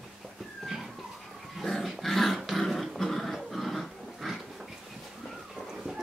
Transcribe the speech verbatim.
(no speech)